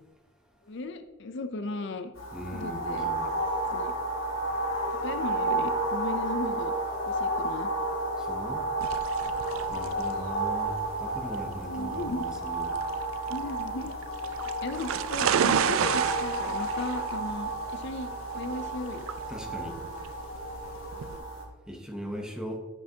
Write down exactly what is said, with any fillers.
え、そうかな。全然。うーん。高山のより思い出の方が欲しいかな。そう、なるほどな。だから俺これどうだろうなさ。え、でも、また、あの、一緒にお祝いしようよ。確かに。一緒にお会いしよう。